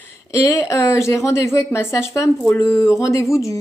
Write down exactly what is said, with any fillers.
Et euh, j'ai rendez-vous avec ma sage-femme pour le rendez-vous du